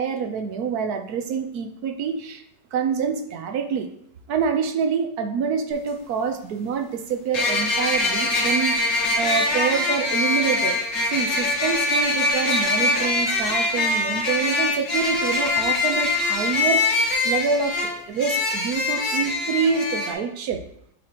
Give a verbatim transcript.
revenue while addressing equity concerns directly. And additionally, administrative costs do not disappear entirely when uh, payers are eliminated. See, systems still require monitoring, staffing, maintenance, and security, you know, often at higher level of risk due to increased rideship.